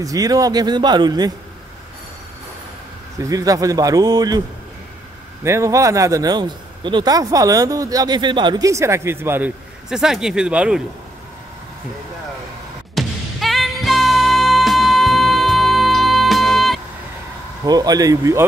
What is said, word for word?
Vocês viram alguém fazendo barulho, né? Vocês viram que tava fazendo barulho, né? Não vou falar nada não. Quando eu tava falando, alguém fez barulho. Quem será que fez esse barulho? Você sabe quem fez o barulho? Olha aí o bicho.